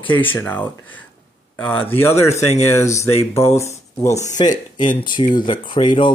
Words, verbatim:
location out. Uh, the other thing is they both will fit into the cradle